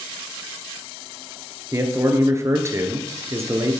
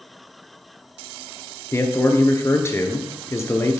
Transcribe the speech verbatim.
The authority referred to is the late